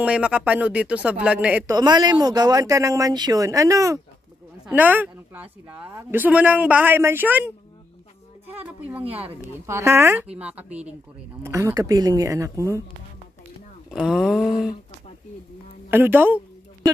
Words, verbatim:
May makapanood dito sa vlog na ito. Malay mo, gawaan ka ng mansyon. Ano? No? Gusto mo ng bahay mansyon? Sana po yung mangyari din. Para ha? Ako yung makapiling ko rin. Ang ah, magkapiling yung anak mo? Oh. Ano daw?